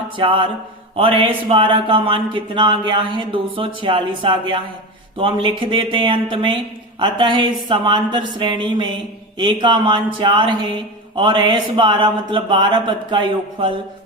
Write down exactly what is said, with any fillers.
चार और एस बारह का मान कितना आ गया है, दो सौ छियालीस आ गया है। तो हम लिख देते हैं अंत में, अतः इस समांतर श्रेणी में ए का मान चार है और एस बारह मतलब बारह पद का योगफल